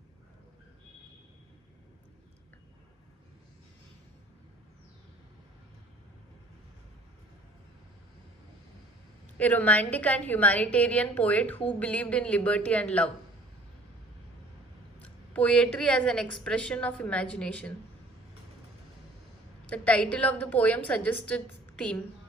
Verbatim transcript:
A romantic and humanitarian poet who believed in liberty and love. Poetry as an expression of imagination. The title of the poem suggests its theme.